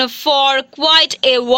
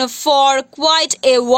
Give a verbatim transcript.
for quite a while.